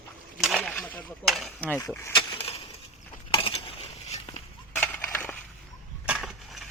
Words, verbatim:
ಆಯಿತು.